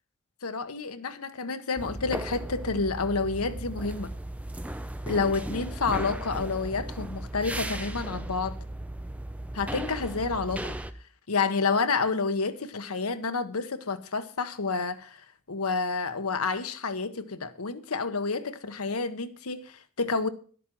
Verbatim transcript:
في رأيي ان احنا كمان زي ما قلت لك حتة الأولويات دي مهمة. لو اتنين في علاقة أولوياتهم مختلفة تماما عن بعض، هتنجح ازاي العلاقة؟ يعني لو انا أولوياتي في الحياة ان انا اتبسط واتفسح و... و... واعيش حياتي وكده، وانتي أولوياتك في الحياة ان انتي تكوني